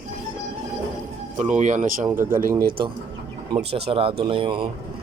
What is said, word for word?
tuluyan na siyang gagaling nito. Magsasarado na yung